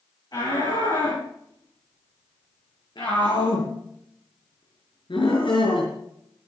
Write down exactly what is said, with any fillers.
Ow!